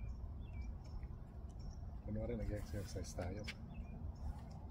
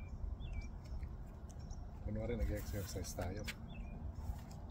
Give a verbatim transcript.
Continuare nel exercise tayo.